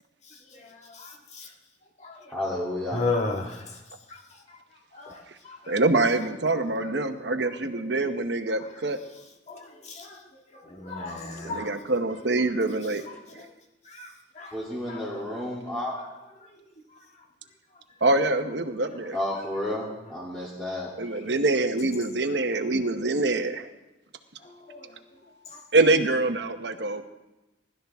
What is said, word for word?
Hallelujah. Uh, Ain't nobody even talking about them. I guess she was there when they got cut. Man. When they got cut on stage the other night. Was you in the room, Op? Oh yeah, we was up there. Oh, for real? I missed that. We was in there. We was in there. We was in there. And they girled out like a